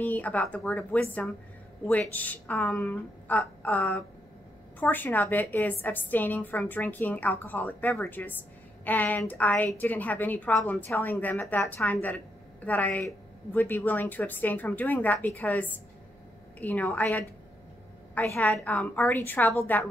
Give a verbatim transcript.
me about the word of wisdom, which um, a, a portion of it is abstaining from drinking alcoholic beverages. And I didn't have any problem telling them at that time that that I would be willing to abstain from doing that, because, you know, I had I had um, already traveled that